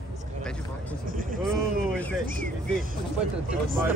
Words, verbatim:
Pede volta. Oh, esse é. Esse.